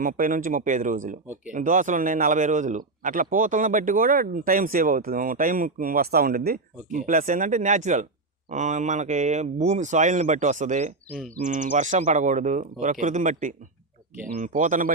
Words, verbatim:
ముప్పై నుంచి ముప్పై ఐదు రోజులు, దోసలు ఉన్నాయి నలభై రోజులు. అట్లా పూతలను బట్టి కూడా టైం సేవ్ అవుతుంది, టైం వస్తూ ఉంటుంది. ప్లస్ ఏంటంటే న్యాచురల్ మనకి భూమి సాయిల్ని బట్టి వస్తుంది, వర్షం పడకూడదు, ప్రకృతిని బట్టి పూతను బట్టి